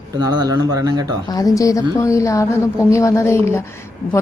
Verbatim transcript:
നാളെ നല്ലോണം പറയണം കേട്ടോ. ആദ്യം ചെയ്തപ്പോൾ ഈ ലാവൊന്നും പൊങ്ങി വന്നതേ ഇല്ല.